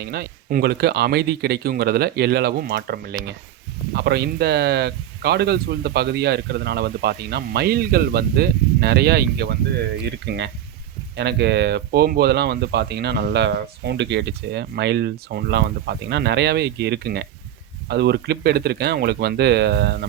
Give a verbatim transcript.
உங்களுக்கு அமைதி கிடைக்குங்கிறதுல எல்லளவும் மாற்றம் இல்லைங்க. அப்புறம் இந்த காடுகள் சூழ்ந்த பகுதியாக இருக்கிறதுனால வந்து பார்த்திங்கன்னா மயில்கள் வந்து நிறையா இங்கே வந்து இருக்குங்க. எனக்கு போகும்போதெல்லாம் வந்து பார்த்திங்கன்னா நல்லா சவுண்டு கேட்டுச்சு. மயில் சவுண்ட்லாம் வந்து பார்த்திங்கன்னா நிறையாவே இங்கே இருக்குங்க. அது ஒரு கிளிப் எடுத்திருக்கேன். உங்களுக்கு வந்து நம்ம